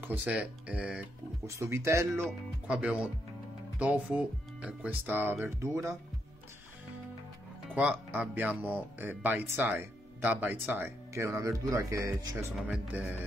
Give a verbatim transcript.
cos'è eh, questo vitello. Qua abbiamo tofu e questa verdura. Qua abbiamo eh, bai zai, da bai zai, che è una verdura che c'è solamente